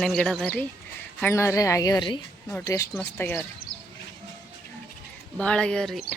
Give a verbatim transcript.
ಹಣ್ಣಿನ ಗಿಡ ಅದ ರೀ, ಹಣ್ಣವ್ರಿ ಆಗ್ಯಾವ್ರಿ ನೋಡ್ರಿ ಎಷ್ಟು ಮಸ್ತ್ ಆಗ್ಯಾವ್ರಿ, ಭಾಳ ಆಗ್ಯಾವ್ರಿ.